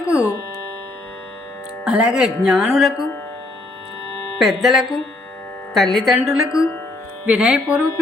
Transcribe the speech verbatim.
అలాగే జ్ఞానులకు, పెద్దలకు, తల్లిదండ్రులకు వినయపూర్వక